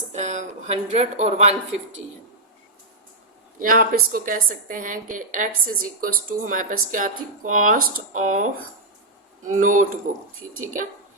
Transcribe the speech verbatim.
Hundred और one fifty है। या आप इसको कह सकते हैं कि x इज इक्वल्स टू हमारे पास क्या थी, कॉस्ट ऑफ नोटबुक थी, ठीक है।